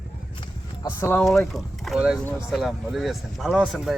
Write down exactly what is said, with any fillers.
আসসালামু আলাইকুম। ওয়ালাইকুম আসসালাম। ভালো আছেন? ভালো আছেন ভাই?